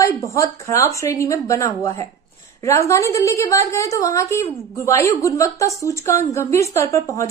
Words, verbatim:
बहुत खराब श्रेणी में बना हुआ है। राजधानी दिल्ली की बात करें तो वहां की वायु गुणवत्ता सूचकांक गंभीर स्तर पर पहुंच